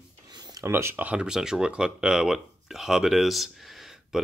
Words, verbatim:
I'm not one hundred percent sure what uh, what hub it is.